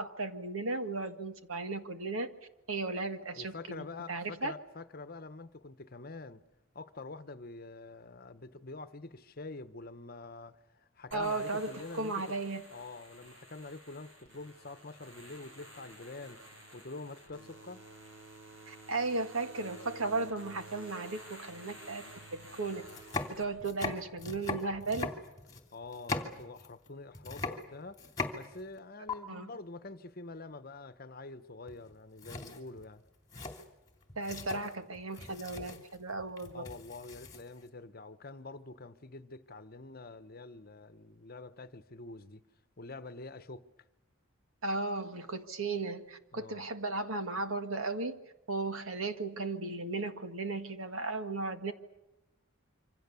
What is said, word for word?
اكتر مننا ويقعد ينصب علينا كلنا، هي ولعبة اشوكي وفاكره انت بقى عارفها. فاكره فاكره بقى لما انت كنت كمان اكتر واحده بي... بت- بيقع في ايدك الشايب، ولما حكمنا اه عليكم تقعدوا كلنا ان تحكموا انتوا تخ... عليا. اه ولما حكمنا عليكم كلنا انتوا تخرجوا الساعه اتناشر بالليل وتلف على الجيران وتقول لهم هاتوا شويه سكر. ايوه فاكره فاكره برضه لما حكمنا عليك وخليناك تقعد في البلكونه بتقعد تقول انا مش مجنون مهبل. اه انتوا احرجتوني احراج وقتها، بس يعني اه برضه ما كانش في ملامه بقى، كان عيل صغير يعني زي ما بيقولوا يعني. لا الصراحه كانت ايام حلوه ولعبة حلوه قوي اه والله. والله يا ريت الايام دي ترجع. وكان برضو كان في جدك علمنا اللي هي اللعبه بتاعت الفلوس دي، واللعبه اللي هي اشك. اه بالكوتشينه كنت اه بحب العبها معاه برضه قوي، هو وخالاته، وكان بيلمنا كلنا كده بقى ونقعد